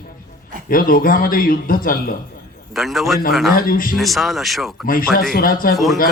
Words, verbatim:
या दोघांमध्ये युद्ध चाललं. दंडवत प्रणाम. निसाल अशोक महिषासुराचा दुर्गा